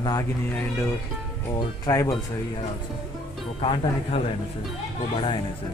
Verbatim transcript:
नागिनी and और tribals है यार आल्सो। वो कांटा निकल रहे हैं सर, वो बड़ा है ना सर।